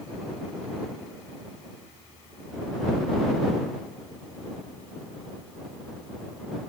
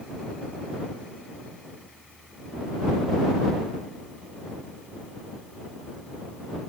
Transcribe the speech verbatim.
(no speech)